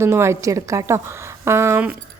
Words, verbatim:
ഇതൊന്ന് വഴറ്റിയെടുക്കാം കേട്ടോ.